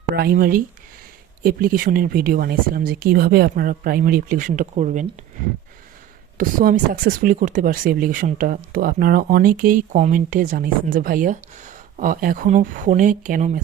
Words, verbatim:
Primary অ্যাপ্লিকেশনের video বানিয়েছিলাম যে কিভাবে আপনারা প্রাইমারি অ্যাপ্লিকেশনটা করবেন। তো সো আমি সাকসেসফুলি করতে পারছি অ্যাপ্লিকেশনটা। তো আপনারা অনেকেই কমেন্টে জানিয়েছেন যে ভাইয়া এখনও ফোনে কেন